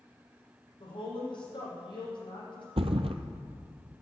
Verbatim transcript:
The hole in the stub yields not to steam.